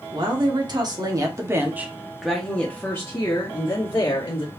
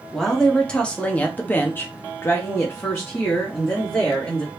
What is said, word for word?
While they were tussling at the bench, dragging it first here and then there in the